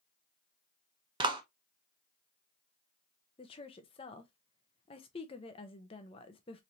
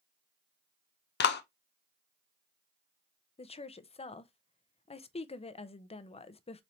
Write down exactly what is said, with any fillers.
The church itself, I speak of it as it then was,